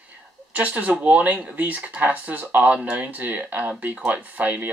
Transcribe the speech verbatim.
Just as a warning, these capacitors are known to uh, be quite failure